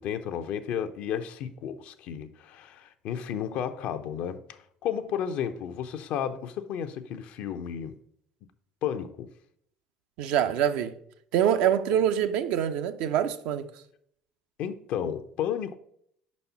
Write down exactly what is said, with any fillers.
oitenta, noventa e as sequels, que, enfim, nunca acabam, né? Como, por exemplo, você sabe, você conhece aquele filme Pânico? Já, já vi. Tem uma- é uma trilogia bem grande, né? Tem vários pânicos. Então, Pânico.